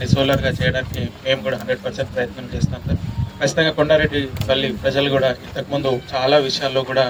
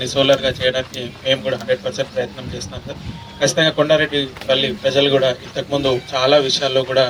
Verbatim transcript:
సోలార్గా చేయడానికి మేము కూడా హండ్రెడ్ పర్సెంట్ ప్రయత్నం చేస్తున్నాం సార్. ఖచ్చితంగా కొండారెడ్డి పల్లి ప్రజలు కూడా ఇంతకుముందు చాలా విషయాల్లో కూడా